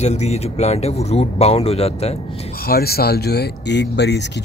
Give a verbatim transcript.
जल्दी ये जो प्लांट है वो रूट बाउंड हो जाता है। हर साल जो है एक बार इसकी